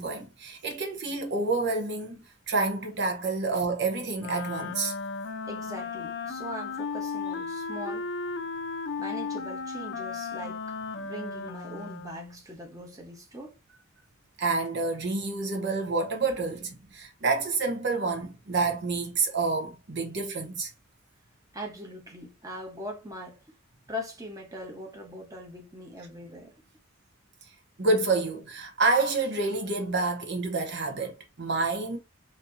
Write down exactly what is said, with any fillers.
going. It can feel overwhelming trying to tackle uh, everything at once. Exactly. So I'm focusing on small, manageable changes like bringing my own bags to the grocery store. And uh, reusable water bottles. That's a simple one that makes a big difference. Absolutely. I've got my trusty metal water bottle with me everywhere. Good for you. I should really get back into that habit. Mine